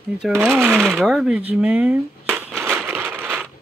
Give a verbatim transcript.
You throw that one in the garbage, man.